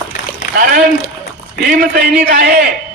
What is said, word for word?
कारण भीम सैनिक आहे.